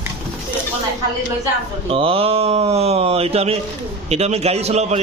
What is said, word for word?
অঁ এইটো আমি এইটো আমি গাড়ী চলাব পাৰিম।